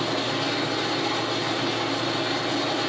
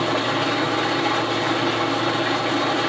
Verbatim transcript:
(no speech)